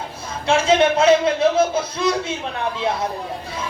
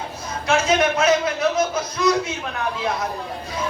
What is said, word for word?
कर्जे में पड़े हुए लोगों को शूरवीर बना दिया। हालेलुया।